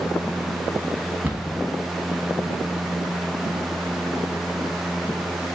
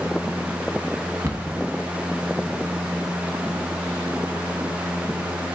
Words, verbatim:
(no speech)